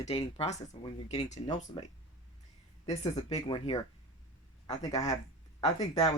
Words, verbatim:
the dating process and when you're getting to know somebody. This is a big one here. I think I have, I think that was